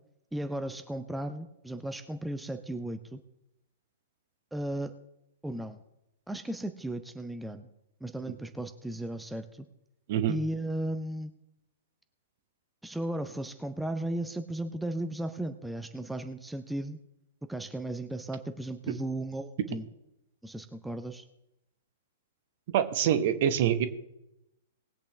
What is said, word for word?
E agora se comprar, por exemplo, acho que comprei o sete e o oito, ah, ou não. Acho que é sete e oito, se não me engano. Mas também depois posso te dizer ao certo. Uhum. E hum, se eu agora fosse comprar, já ia ser, por exemplo, dez livros à frente. Pá. E acho que não faz muito sentido, porque acho que é mais engraçado ter, por exemplo, do um ao último. Não sei se concordas. Pá, sim, é assim,